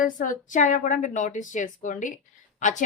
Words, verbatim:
వచ్చాయో కూడా మీరు నోటీస్ చేసుకోండి. ఆ